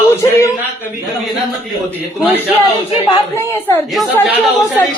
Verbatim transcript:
पूछ रही हूँ, कभी कभी ना तकलीफ होती है, तुम्हारी ज्यादा हो जाएगी बात नहीं है सर, जो सच है वो सच